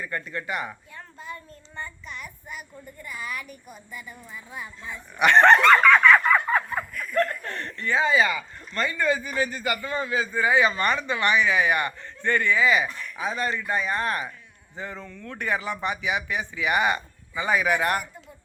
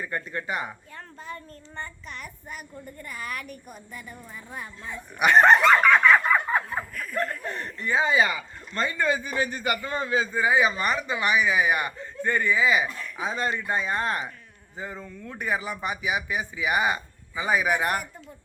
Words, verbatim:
கட்டு கட்டா ஏம்பா நிம்மா காசா குடுக்குற ஆடிக்கு வந்தட வர அம்மா ஏயா மைண்ட் வச்சு நெஞ்சு சத்தமா பேசுற என் மானத்தை வாங்கினியா சரி அதெல்லாம் இருக்கட்டாயா சரி உங்க வீட்டுக்காரெல்லாம் பாத்தியா பேசுறியா நல்லா இருக்கிறாரா